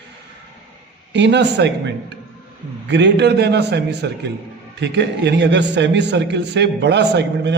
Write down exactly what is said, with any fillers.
in a segment greater than a semi circle, ठीक है, यानी अगर सेमी सर्किल से बड़ा सेगमेंट, मैंने